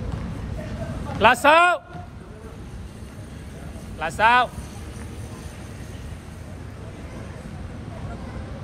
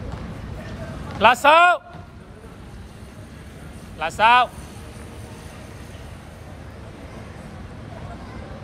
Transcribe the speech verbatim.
Là sao? Là sao?